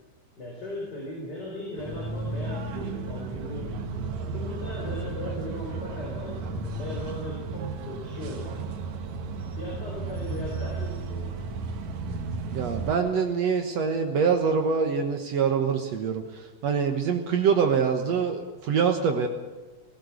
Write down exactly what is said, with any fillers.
Der schöne Berlin Melodie, der war noch mehr. Ya ben de niyeyse hani beyaz araba yerine siyah arabaları seviyorum. Hani bizim Clio da beyazdı, Fluence da be